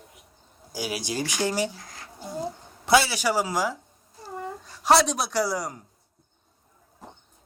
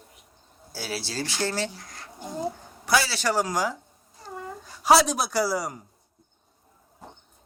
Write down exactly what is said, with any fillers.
Eğlenceli bir şey mi? Evet. Paylaşalım mı? Tamam. Hadi bakalım.